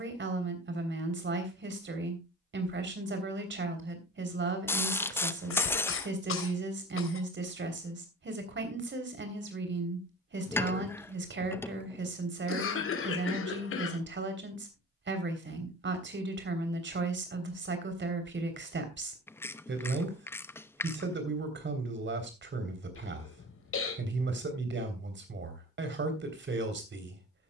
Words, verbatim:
every element of a man's life history, impressions of early childhood, his love and his successes, his diseases and his distresses, his acquaintances and his reading, his talent, his character, his sincerity, his energy, his intelligence, everything ought to determine the choice of the psychotherapeutic steps. At length, he said that we were come to the last turn of the path, and he must set me down once more. My heart that fails thee,